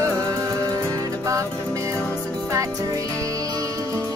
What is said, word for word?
Above the mills and factories.